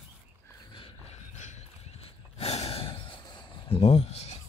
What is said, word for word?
No,